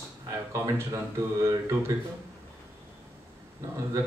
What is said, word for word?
I have commented on two, uh, two people. No, the